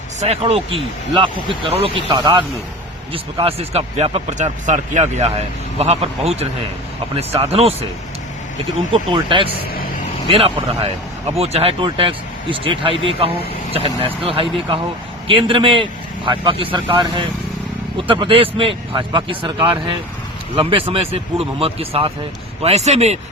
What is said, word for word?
सैकड़ों की, लाखों की, करोड़ों की तादाद में जिस प्रकार से इसका व्यापक प्रचार प्रसार किया गया है, वहां पर पहुंच रहे हैं अपने साधनों से, लेकिन उनको टोल टैक्स देना पड़ रहा है। अब वो चाहे टोल टैक्स स्टेट हाईवे का हो, चाहे नेशनल हाईवे का हो। केंद्र में भाजपा की सरकार है, उत्तर प्रदेश में भाजपा की सरकार है, लंबे समय से पूर्ण बहुमत के साथ है। तो ऐसे में